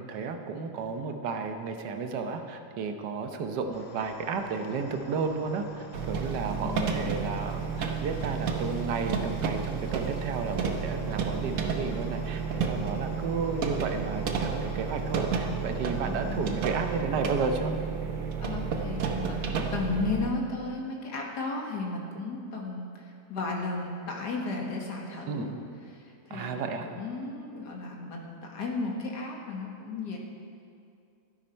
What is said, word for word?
Thấy á, cũng có một vài người trẻ bây giờ á, thì có sử dụng một vài cái app để lên thực đơn luôn á. Kiểu như là họ có thể là viết ra là từ ngày từng ngày trong cái tuần tiếp theo là mình sẽ làm món gì, món gì luôn này. Thế sau đó là cứ như vậy mà theo cái kế hoạch thôi. Vậy thì bạn đã thử những cái app như thế này bao giờ chưa? Ờ, thì mình từng nghe nói tới mấy cái app đó thì mình cũng từng vài lần tải về để xài thử. Ừm. Thì À, vậy à? cũng, gọi là, mình tải một cái app mà nó cũng dịch